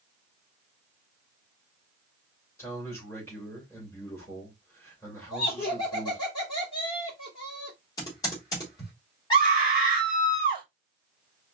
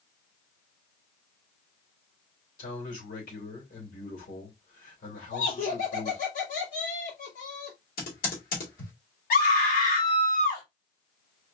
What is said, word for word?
Town is regular and beautiful, and the houses are built.